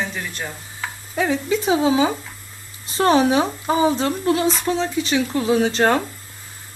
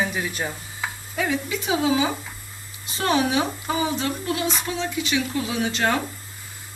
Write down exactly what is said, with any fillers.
rendeleyeceğim. Evet, bir tavama soğanı aldım. Bunu ıspanak için kullanacağım.